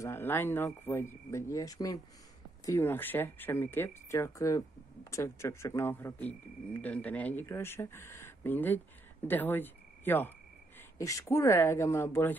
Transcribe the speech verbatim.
lánynak, vagy, vagy ilyesmi. Fiúnak se, semmiképp, csak, csak, csak, csak nem akarok így dönteni egyikről se, mindegy. De hogy, ja, és kurva elegem van abból, hogy